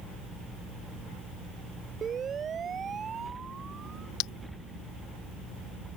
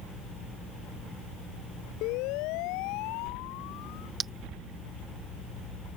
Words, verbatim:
(no speech)